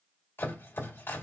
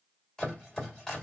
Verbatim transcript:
(no speech)